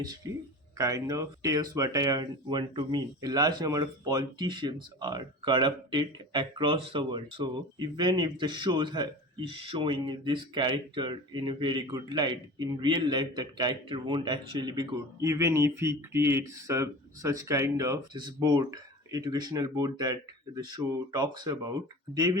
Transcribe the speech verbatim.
History kind of tells what I want to mean. A large number of politicians are corrupted across the world. So even if the show is showing this character in a very good light, in real life that character won't actually be good. Even if he creates uh, such kind of this board, educational board that the show talks about, they will